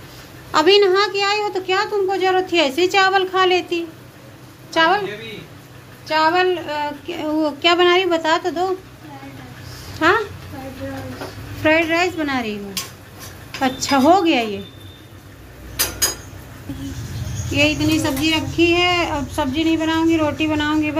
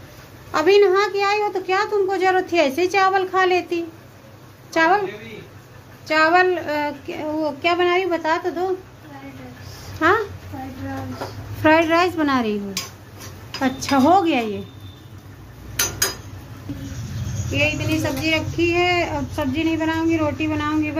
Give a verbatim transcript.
अभी नहा के आई हो तो क्या तुमको जरूरत थी, ऐसे ही चावल खा लेती। चावल चावल वो क्या बना रही बता तो दो। हाँ फ्राइड राइस बना रही हो। अच्छा हो गया ये ये इतनी सब्जी रखी है। अब सब्जी नहीं बनाऊंगी, रोटी बनाऊंगी।